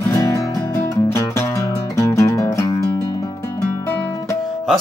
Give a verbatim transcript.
(no speech)